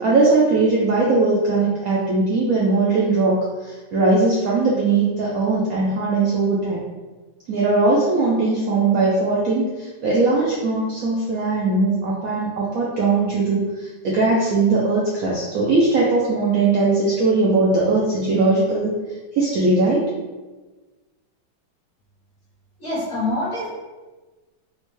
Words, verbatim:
Others are created by the volcanic activity where molten rock rises from the beneath the earth and hardens over time. There are also mountains formed by faulting, where large blocks of land move up and up or down due to the cracks in the Earth's crust. So each type of mountain tells a story about the Earth's geological history, right? Yes, a mountain